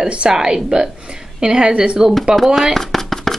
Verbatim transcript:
the side, but and it has this little bubble on it.